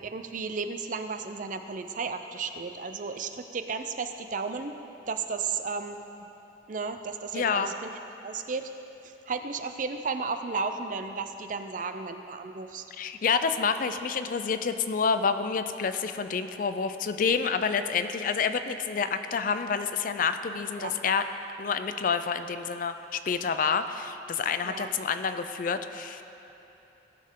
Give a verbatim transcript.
irgendwie lebenslang was in seiner Polizeiakte steht. Also ich drücke dir ganz fest die Daumen, dass das, ähm, ne, dass das jetzt ja. alles mit ausgeht. Halt mich auf jeden Fall mal auf dem Laufenden, was die dann sagen, wenn du mal anrufst. Ja, das mache ich. Mich interessiert jetzt nur, warum jetzt plötzlich von dem Vorwurf zu dem, aber letztendlich, also er wird nichts in der Akte haben, weil es ist ja nachgewiesen, dass er nur ein Mitläufer in dem Sinne später war. Das eine hat ja zum anderen geführt.